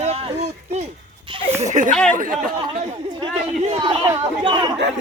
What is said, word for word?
एक दो तीन